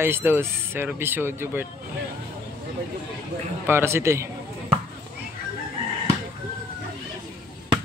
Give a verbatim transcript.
Guys, dos servisyo Jubert para City.